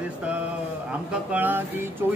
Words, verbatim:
आमकां कळ्ळां की चोवीस